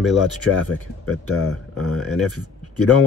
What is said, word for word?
Be lots of traffic, but uh, uh, and if you don't